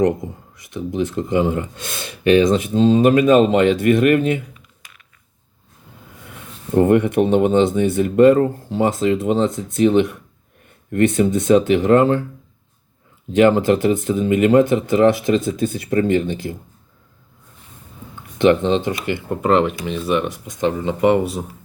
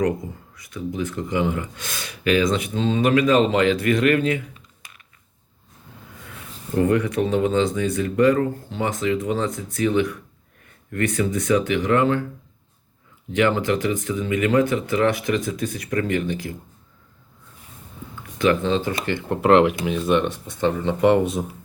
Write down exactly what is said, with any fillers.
року, що так близько камера. Е, значить, номінал має дві гривні. Виготовлена вона з Нейзельберу масою дванадцять цілих вісім десятих грами, діаметр тридцять один міліметр, тираж тридцять тисяч примірників. Так, треба трошки поправити мені зараз, поставлю на паузу.